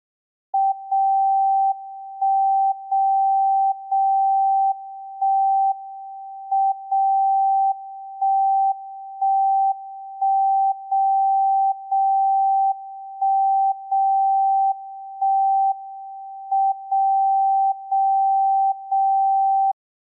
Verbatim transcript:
(no speech)